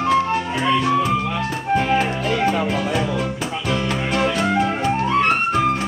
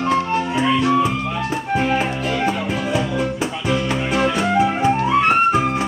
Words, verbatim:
(no speech)